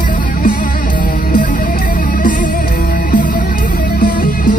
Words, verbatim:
(no speech)